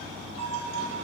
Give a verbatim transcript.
(no speech)